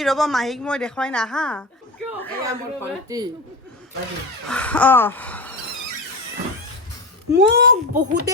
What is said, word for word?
ৰ'ব মাহীক মই দেখুৱাই না হা অঁ মোক বহুতে